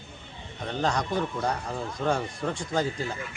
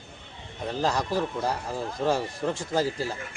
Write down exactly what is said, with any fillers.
ಅದೆಲ್ಲ ಹಾಕಿದ್ರು ಕೂಡ ಅದು ಸುರ ಸುರಕ್ಷಿತವಾಗಿಟ್ಟಿಲ್ಲ.